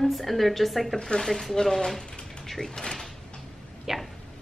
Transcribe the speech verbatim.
and they're just like the perfect little treat. Yeah.